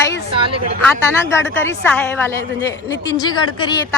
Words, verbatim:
आता ना गडकरी साहेब आले, म्हणजे नितीनजी गडकरी येतात.